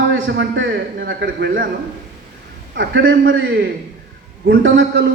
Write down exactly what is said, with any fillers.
సమావేశం అంటే నేను అక్కడికి వెళ్ళాను. అక్కడే మరి గుంటనక్కలు